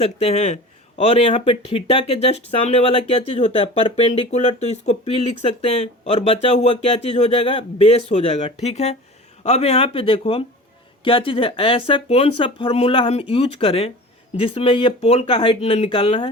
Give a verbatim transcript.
सकते हैं। और यहाँ पे थीटा के जस्ट सामने वाला क्या चीज होता है, परपेंडिकुलर, तो इसको पी लिख सकते हैं और बचा हुआ क्या चीज हो जाएगा, बेस हो जाएगा। ठीक है, अब यहाँ पे देखो क्या चीज है, ऐसा कौन सा फॉर्मूला हम यूज करें जिसमें ये पोल का हाइट न निकालना है।